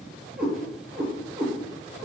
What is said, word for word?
(no speech)